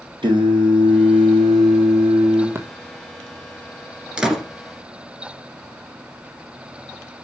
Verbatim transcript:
(no speech)